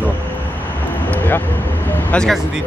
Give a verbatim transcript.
Ja? Als ik het niet.